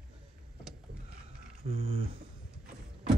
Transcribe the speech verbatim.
Hmm.